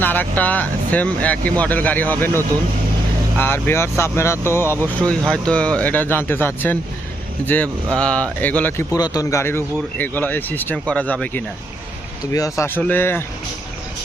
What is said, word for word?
আর একটা সেম একই মডেল গাড়ি হবে নতুন। আর ভিউয়ার্স আপনারা তো অবশ্যই হয়তো এটা জানতে চাচ্ছেন যে এগুলা কি পুরাতন গাড়ির উপর এগুলা এই সিস্টেম করা যাবে কিনা। তো ভিউয়ার্স আসলে